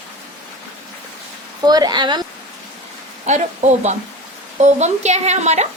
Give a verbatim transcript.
Four M M और ovum. Ovum क्या है हमारा?